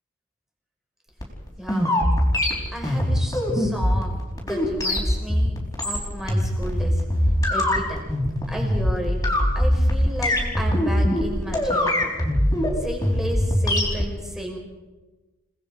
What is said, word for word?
Yeah, I have a s- song that reminds me of my school days. Every time I hear it, I feel like I'm back in my childhood. Same place, same friends, same